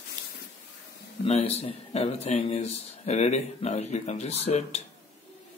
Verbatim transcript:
Now you see everything is ready. Now we click on reset.